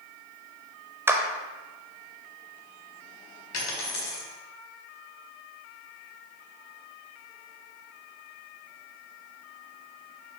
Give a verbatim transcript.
(no speech)